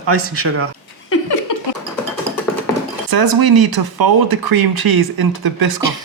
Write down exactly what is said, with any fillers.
icing sugar. It says we need to fold the cream cheese into the Biscoff